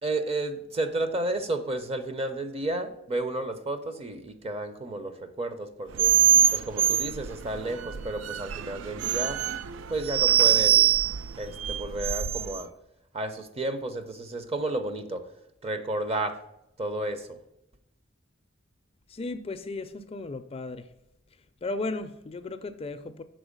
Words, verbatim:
Eh, eh, se trata de eso, pues al final del día ve uno las fotos y, y quedan como los recuerdos, porque pues como tú dices, están lejos, pero pues al final del día pues ya no pueden este, volver a, como a, a esos tiempos, entonces es como lo bonito, recordar todo eso. Sí, pues sí, eso es como lo padre. Pero bueno, yo creo que te dejo por